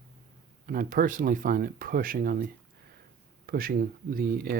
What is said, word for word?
And I personally find that pushing on the pushing the